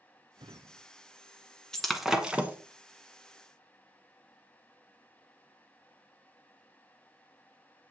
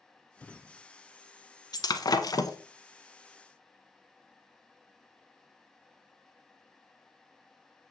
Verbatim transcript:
(no speech)